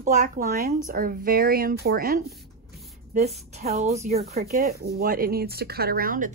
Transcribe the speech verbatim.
black lines are very important. This tells your Cricut what it needs to cut around. It